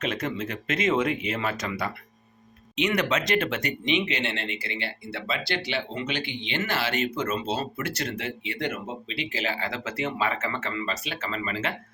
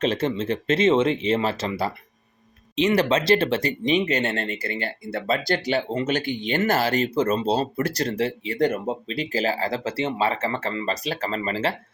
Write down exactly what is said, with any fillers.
மக்களுக்கு மிகப்பெரிய ஒரு ஏமாற்றம் தான். இந்த பட்ஜெட்டை பற்றி நீங்கள் என்ன நினைக்கிறீங்க? இந்த பட்ஜெட்டில் உங்களுக்கு என்ன அறிவிப்பு ரொம்பவும் பிடிச்சிருந்து, எது ரொம்ப பிடிக்கலை, அதை பற்றியும் மறக்காமல் கமெண்ட் பாக்ஸில் கமெண்ட் பண்ணுங்கள்.